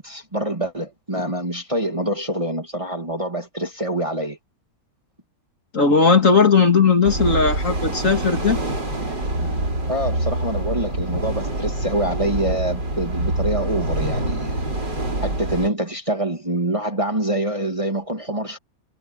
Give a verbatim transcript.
بره البلد. ما, ما مش طايق موضوع الشغل هنا بصراحة، الموضوع بقى ستريس قوي عليا. طب هو انت برضو من ضمن الناس اللي حابة تسافر ده؟ اه بصراحة ما انا بقول لك الموضوع بقى ستريس قوي عليا ب- بطريقة اوفر يعني. حتة ان انت تشتغل الواحد ده عامل زي زي ما يكون حمار